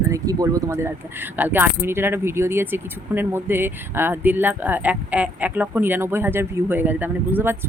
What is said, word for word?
মানে কী বলবো তোমাদের, আর কালকে আট মিনিটের একটা ভিডিও দিয়েছে, কিছুক্ষণের মধ্যে দেড় লাখ এক এক লক্ষ নিরানব্বই হাজার ভিউ হয়ে গেছে। তার মানে বুঝতে পারছো